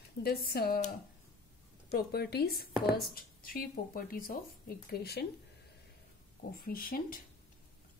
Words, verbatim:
this uh, properties, first three properties of regression coefficient.